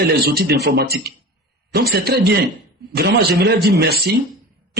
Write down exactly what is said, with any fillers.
les outils d'informatique. Donc c'est très bien. Vraiment, j'aimerais dire merci.